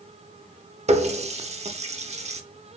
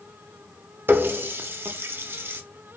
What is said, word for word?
(no speech)